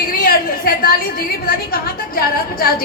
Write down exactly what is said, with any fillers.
degree सैंतालीस degree पता नहीं कहाँ तक जा रहा है, पचास